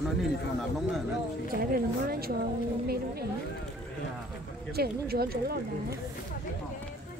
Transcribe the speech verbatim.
nó nên cho nó lông này trái về nó lên cho mê đúng này trẻ nên cho cho lọt đấy